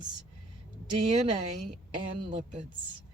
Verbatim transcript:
D N A and lipids.